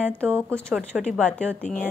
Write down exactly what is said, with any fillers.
तो कुछ छोटी छोटी बातें होती हैं